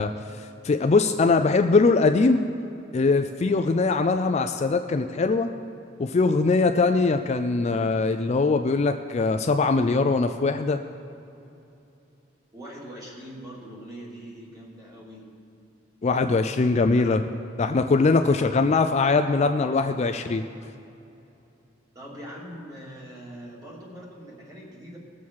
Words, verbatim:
في بص انا بحب له القديم. في اغنيه عملها مع السادات كانت حلوه، وفي اغنيه تانية كان اللي هو بيقول لك سبعة مليار وانا في وحده. واحد وعشرين برضو الأغنية دي جامدة قوي. واحد وعشرين جميله، ده احنا كلنا كنا شغلناها في اعياد ميلادنا ال واحد وعشرين. طب يا عم، آه، برضو برضو من الأغاني الجديدة